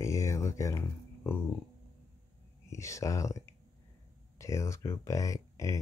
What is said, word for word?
Yeah, look at him. Ooh, he's solid. Tails grew back.